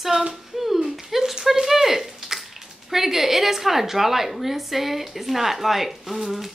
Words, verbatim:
So, hmm, it's pretty good. Pretty good. It is kind of dry like Rhea said. It's not like, mm,